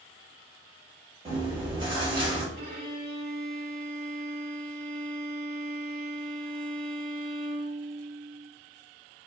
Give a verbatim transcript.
(no speech)